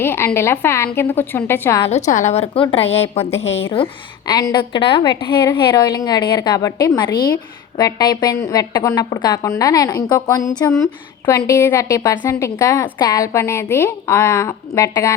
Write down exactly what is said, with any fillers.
And ఇలా fan కింద కూర్చుంటే చాలు, చాలా వరకు డ్రై అయిపోద్ది హెయిర్. అండ్ ఇక్కడ వెట్ హెయిర్ హెయిర్ ఆయిలింగ్ అడిగారు కాబట్టి మరీ వెట్ అయిపోయింది, వెట్టకున్నప్పుడు కాకుండా నేను ఇంకో కొంచెం ట్వంటీ థర్టీ పర్సెంట్ ఇంకా స్కాల్ప్ అనేది వెట్టగా